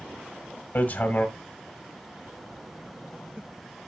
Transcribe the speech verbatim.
sledgehammer